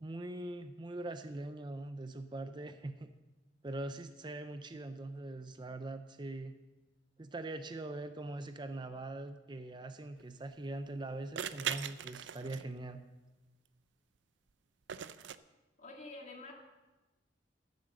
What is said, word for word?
Muy, muy brasileño de su parte, pero sí se ve muy chido, entonces la verdad sí, sí estaría chido ver como ese carnaval que hacen que está gigante a veces, entonces pues estaría genial. Oye, y además